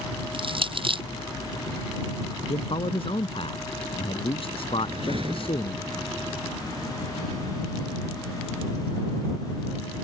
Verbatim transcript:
Jim followed his own path and had reached the spot just as soon.